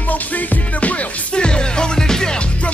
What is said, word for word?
M O P keeping it real, still holding it down. From